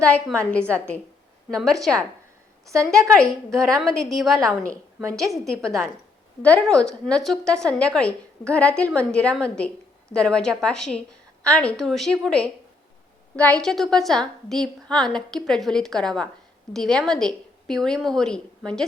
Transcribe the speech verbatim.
दायक मानले जाते. नंबर चार, संध्याकाळी घरामध्ये दिवा लावणे म्हणजेच दीपदान. दररोज न चुकता संध्याकाळी घरातील मंदिरामध्ये, दरवाजापाशी आणि तुळशीपुढे गाईच्या तुपाचा दीप हा नक्की प्रज्वलित करावा. दिव्यामध्ये पिवळी मोहरी म्हणजे